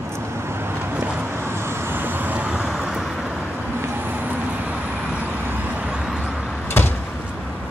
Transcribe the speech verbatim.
(no speech)